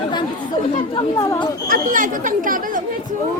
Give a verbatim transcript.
当不知道用，啊，对啊，这当家的人会出。